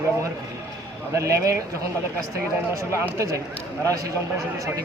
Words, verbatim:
ব্যবহার করি। তাদের ল্যাবের যখন তাদের কাছ থেকে যন্ত্রাংশগুলো আনতে যাই, তারা সেই যন্ত্রাংশগুলো সঠিক